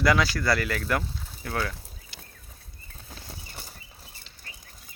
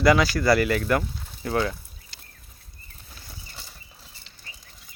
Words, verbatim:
मैदानाशी झालेलं एकदम. हे बघा